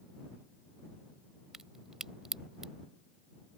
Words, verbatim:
(no speech)